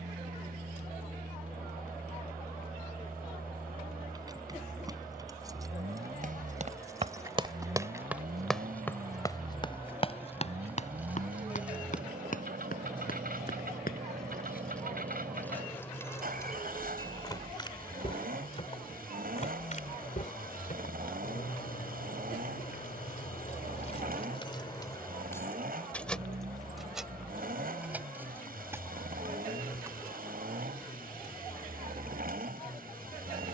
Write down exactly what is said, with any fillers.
(no speech)